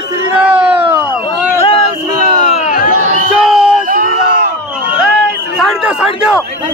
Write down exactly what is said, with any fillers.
side दो side दो